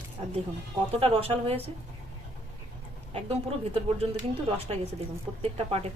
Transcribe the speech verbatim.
আর দেখুন কতটা রসাল হয়েছে, একদম পুরো ভেতর পর্যন্ত কিন্তু রসটা গেছে। দেখুন প্রত্যেকটা পাটে